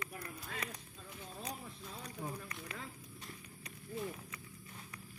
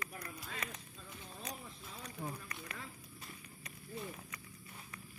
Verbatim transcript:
Oh.